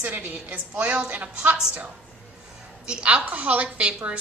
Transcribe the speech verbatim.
acidity is boiled in a pot still. The alcoholic vapors